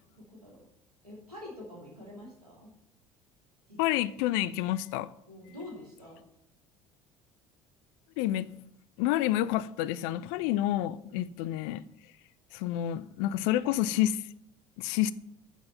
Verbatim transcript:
パリ、去年行きました。パリめ、パリも良かったです。あの、パリの、えっとね、その、なんかそれこそシス、シス